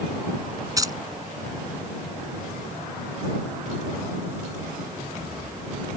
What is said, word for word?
(no speech)